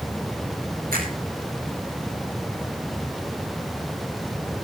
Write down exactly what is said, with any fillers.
(no speech)